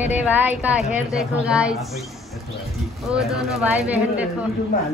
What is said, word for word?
मेरे भाई का हेयर देखो गाइस, वो दोनों भाई बहन देखो।